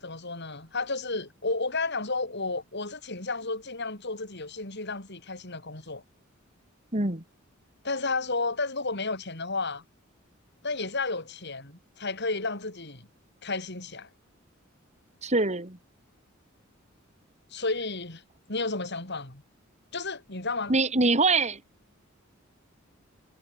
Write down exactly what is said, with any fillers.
怎么说呢？他就是我，我跟他讲说，我我是倾向说尽量做自己有兴趣、让自己开心的工作。嗯，但是他说，但是如果没有钱的话，那也是要有钱才可以让自己开心起来。是。所以你有什么想法吗？就是你知道吗？你你会